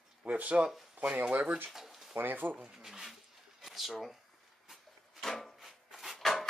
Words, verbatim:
lifts up, plenty of leverage, plenty of footroom. Mm-hmm. So